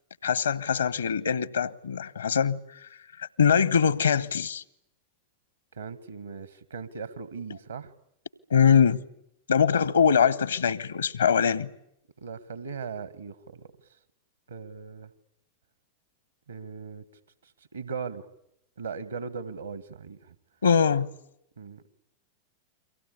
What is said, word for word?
حسن حسن همسك الان بتاعت حسن. نايجولو كانتي. كانتي ماشي، كانتي اخره اي صح؟ امم ده ممكن تاخد اول لو عايز تمشي نايجولو اسمها اولاني. لا خليها اي خلاص. آه... آه... ايجالو. لا ايجالو ده بالاي صحيح. اه